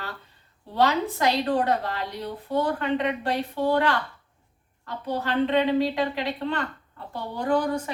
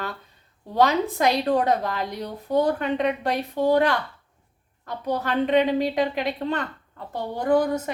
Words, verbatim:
One சைடோட value four hundred by ஃபோரா, அப்போது hundred metre கிடைக்குமா? அப்போ ஒரு ஒரு